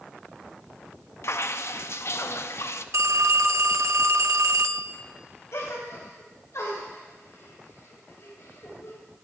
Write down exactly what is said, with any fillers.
(no speech)